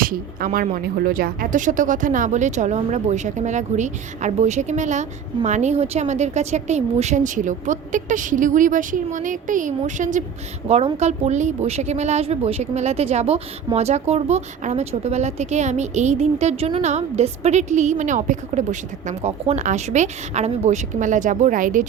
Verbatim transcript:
বেশি আমার মনে হলো। যা এত শত কথা না বলে চলো আমরা বৈশাখী মেলা ঘুরি। আর বৈশাখী মেলা মানে হচ্ছে আমাদের কাছে একটা ইমোশন ছিল, প্রত্যেকটা শিলিগুড়িবাসীর মনে একটা ইমোশন যে গরমকাল পড়লেই বৈশাখী মেলা আসবে, বৈশাখী মেলাতে যাব, মজা করব। আর আমার ছোটোবেলা থেকে আমি এই দিনটার জন্য না ডেসপারেটলি মানে অপেক্ষা করে বসে থাকতাম কখন আসবে আর আমি বৈশাখী মেলা যাব, রাইডে